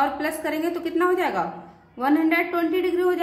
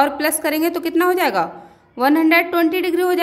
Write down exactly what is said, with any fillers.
और प्लस करेंगे तो कितना हो जाएगा वन हंड्रेड ट्वेंटी डिग्री हो जाएगा।